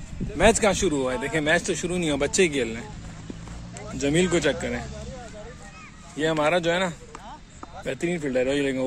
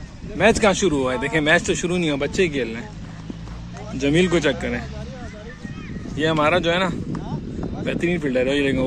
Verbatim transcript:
Match कहाँ शुरू हुआ है? देखिए मैच तो शुरू नहीं हुआ, बच्चे ही खेल रहे हैं। जमील को चेक करें, ये हमारा जो है ना बेहतरीन फील्डर है। ये